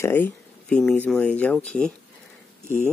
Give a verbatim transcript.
Okay, V mismo es Yauki y